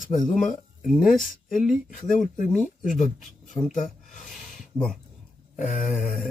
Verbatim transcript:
هذوما الناس اللي خذاو البرمي جدد، فهمت؟ بون آه